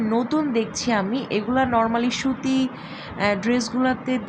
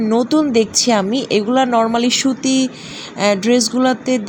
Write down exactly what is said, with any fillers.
নতুন দেখছি আমি। এগুলা নর্মালি সুতি ড্রেসগুলোতে